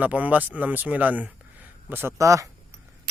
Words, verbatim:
delapan belas enam puluh sembilan beserta